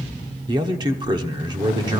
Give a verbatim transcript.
The other two prisoners were the German